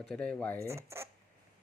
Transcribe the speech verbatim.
จะได้ไหว